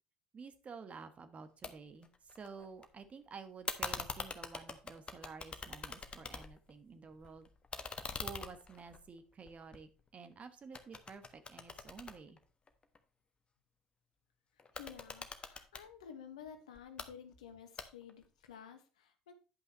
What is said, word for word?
we still laugh about today. So I think I would trade a single one of those hilarious moments for anything in the world. Pool was messy, chaotic, and absolutely perfect in its own way. Yeah, and remember the time during chemistry class when